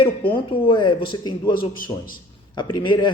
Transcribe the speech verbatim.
primeiro ponto, é, você tem duas opções. A primeira é